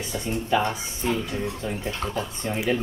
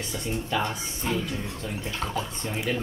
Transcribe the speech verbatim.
Questa sintassi, cioè sono interpretazioni del